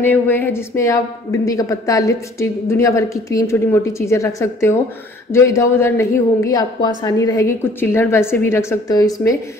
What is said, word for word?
बने हुए हैं जिसमें आप बिंदी का पत्ता, लिपस्टिक, दुनिया भर की क्रीम, छोटी मोटी चीज़ें रख सकते हो जो इधर उधर नहीं होंगी, आपको आसानी रहेगी। कुछ चिल्लर वैसे भी रख सकते हो इसमें।